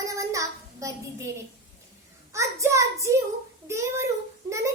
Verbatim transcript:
ಬರೆದಿದ್ದೇನೆ. ಅಜ್ಜ ಅಜ್ಜಿಯು ದೇವರು